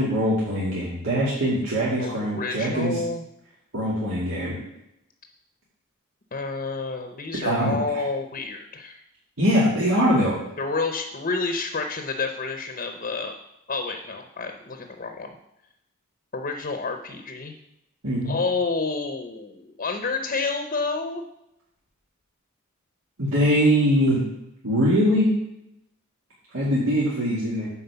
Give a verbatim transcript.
role playing game. That shit, Dragon's Crown, Dragon's role playing game. Uh, these are um, all weird. Yeah, they are though. They're real, really stretching the definition of. Uh, oh wait, no, I'm looking at the wrong one. Original R P G. Mm-hmm. Oh, Undertale though. They really had to dig for these in there.